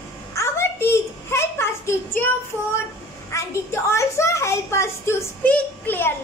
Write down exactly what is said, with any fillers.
Our teeth help us to chew food and it also helps us to speak clearly.